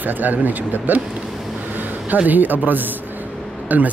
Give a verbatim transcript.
فئة العالمين هيك مدبل. هذه أبرز المزايا.